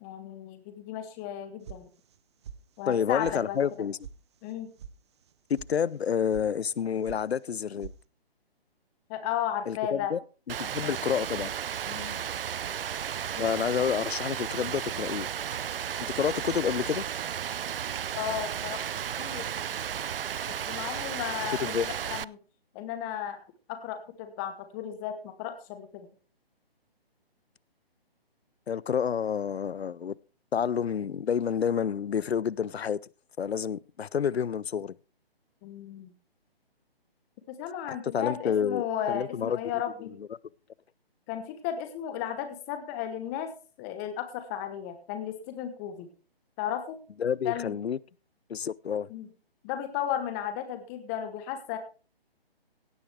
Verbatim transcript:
يعني دي دي ماشية جدًا، طيب هاقول لِك وهتساعدك على بعد حاجة كده. كويسة. إمم. في كتاب آآ اسمه العادات الذرية. أ آه عارفاه الكتاب ده. ده أنتِ بتحبّي القراءة طبعًا. إمم. فأنا عايز أ أرشّح لِك الكتاب ده تقرأيه. أنتِ قرأتِ كُتب قبل كده؟ آه قرأت كتير، بس ما عمري ما كُتب زي قُلت مثلًا إن أنا أقرأ كُتب عن تطوير الذات، ما قرأتش قبل كده. هي القراءة والتعلُّم دايمًا، دايمًا بيفرقوا جدًا في حياتي، فلازم باهتم بيهم من صغري. إمم. كنت سامعة عن حتى كتاب اتعلّمت اسمه اتعلّمت اسمه مهارات إيه يا جديدة من ربي؟ اللغات وبتاع. كان في كتاب اسمه العادات السبع للناس الأكثر فعالية، كان لستيفن كوفي، تعرفه؟ ده كان بيخلّيكِ بالضبط آه. إمم، ده بيطوّر من عاداتك جدًا وبيحسّن